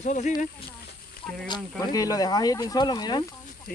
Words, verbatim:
Solo así, ¿ves? Porque lo dejas ahí solo, mira.